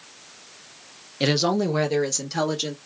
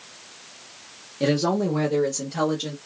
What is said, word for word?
It is only where there is intelligent